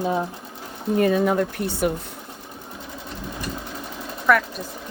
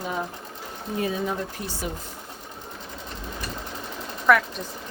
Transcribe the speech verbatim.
Uh, need another piece of practice.